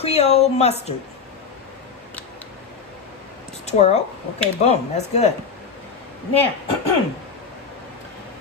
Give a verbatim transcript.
Creole mustard. Just twirl. Okay, boom. That's good. Now,